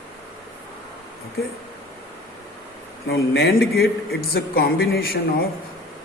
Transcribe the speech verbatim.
Okay. Now NAND gate, it's a combination of